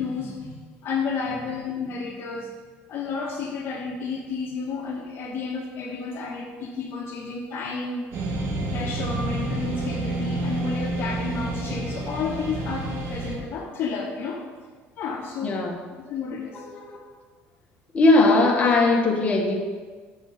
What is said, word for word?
news, unreliable narrators, a lot of secret identities, you know, and at the end of everyone's identity keep on changing. Time, pressure, mental instability, and whatever cat and mouse chase. So all of these are present in the thriller, you know. Yeah, so Yeah. this is what it is. Yeah, I totally agree.